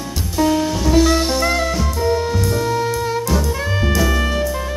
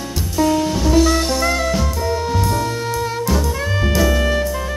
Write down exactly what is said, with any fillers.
(no speech)